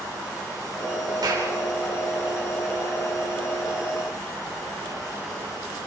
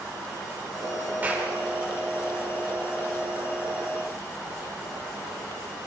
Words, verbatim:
(no speech)